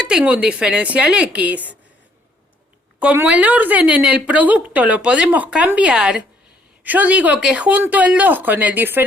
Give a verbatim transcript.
tengo un diferencial X. Como el orden en el producto lo podemos cambiar, yo digo que junto el dos con el diferencial